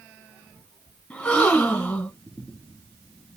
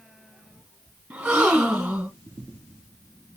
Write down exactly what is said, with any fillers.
(no speech)